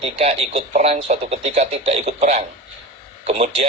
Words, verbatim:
ketika ikut perang, suatu ketika tidak ikut perang. Kemudian